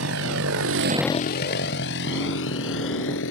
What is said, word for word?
(no speech)